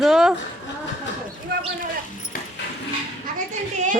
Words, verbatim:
ಹಾಗಾಯ್ತಂಟಿ